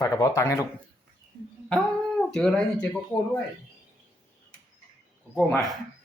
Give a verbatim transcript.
ฝากกระเป๋าตังค์ให้ลูกเอ้าเจออะไรนี่เจอโกโก้ด้วยโกโก้มา